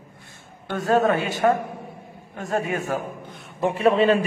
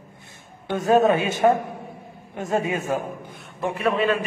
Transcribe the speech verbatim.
او زاد راه هي شحال؟ او زاد هي زيرو. دونك الا بغينا